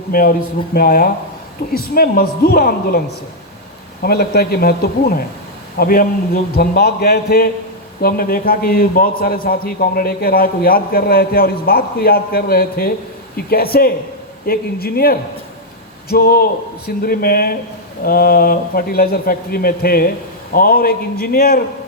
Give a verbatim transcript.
में और इस रूप में आया, तो इसमें मजदूर आंदोलन से हमें लगता है कि महत्वपूर्ण है। अभी हम जब धनबाद गए थे तो हमने देखा कि बहुत सारे साथी कॉमरेड ए के राय को याद कर रहे थे और इस बात को याद कर रहे थे कि कैसे एक इंजीनियर जो सिंदरी में फर्टिलाइज़र फैक्ट्री में थे और एक इंजीनियर